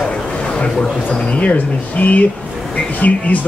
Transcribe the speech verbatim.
I've worked with for many years. I mean, he, he he's the